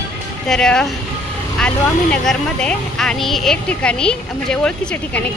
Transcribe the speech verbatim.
तर आलो आम्ही नगरमध्ये आणि एक ठिकाणी म्हणजे ओळखीच्या ठिकाणी